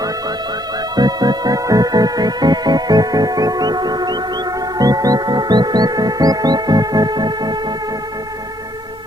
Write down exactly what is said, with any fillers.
(no speech)